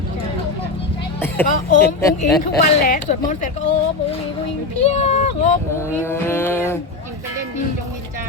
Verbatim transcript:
ก็โอมอุ้งอิงทุกวันแหละสวดมนต์เสร็จก็โอมอุ้งอิงอุ้งอิงเพี้ยโอมอุ้งอิงอุ้งอิงกินไปเล่นดีจงมินจา